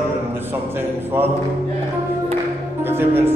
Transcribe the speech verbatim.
With something for